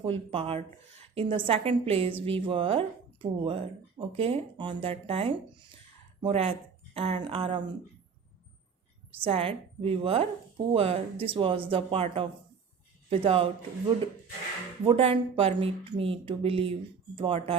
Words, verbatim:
full part. In the second place we were poor. Okay, on that time Murad and Aram said we were poor. This was the part of without would wouldn't permit me to believe what I